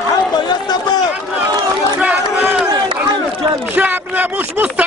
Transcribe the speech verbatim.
شعبنا مش مستعد.